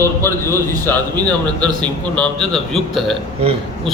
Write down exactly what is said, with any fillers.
तौर पर जो जिस आदमी ने अमरिंदर सिंह को नामजद अभियुक्त है